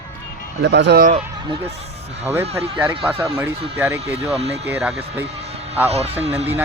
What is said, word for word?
એટલે પાછો મુકેશ હવે ફરી ક્યારેક પાછા મળીશું ત્યારે કહેજો અમને કે રાકેશભાઈ આ ઓરસંગ નંદીના